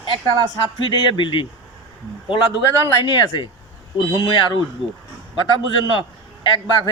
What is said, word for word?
একটানা সাত ফিট এই বিল্ডিং পোলা দুগে যখন লাইনে আছে ওর ভূমি আরো উঠবো কথা বুঝেন না এক বাঘ